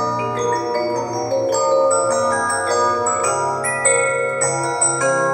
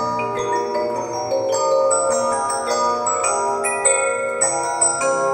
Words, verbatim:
(no speech)